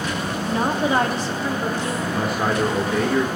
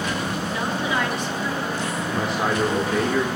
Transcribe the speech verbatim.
Not that I disapprove. Must either obey your